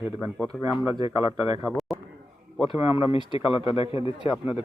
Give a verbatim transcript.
দেবেন। প্রথমে আমরা যে কালারটা দেখাবো, প্রথমে আমরা মিষ্টি কালারটা দেখিয়ে দিচ্ছি আপনাদের